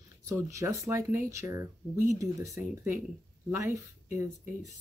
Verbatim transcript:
So just like nature, we do the same thing. Life is a